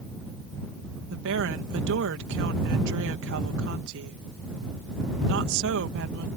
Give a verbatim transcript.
The Baron adored Count Andrea Cavalcanti. Not so, Mademoiselle.